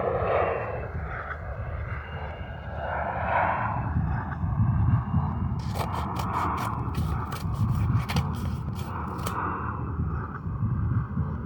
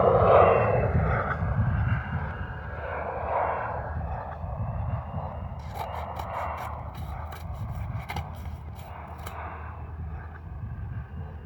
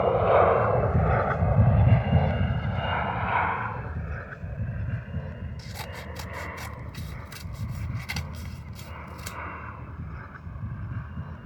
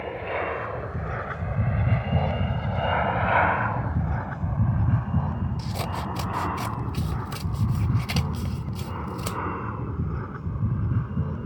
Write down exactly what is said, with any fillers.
(no speech)